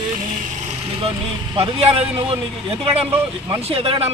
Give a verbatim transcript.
నీకు నీ పరిధి అనేది నువ్వు నీకు ఎదగడంలో మనిషి ఎదగడం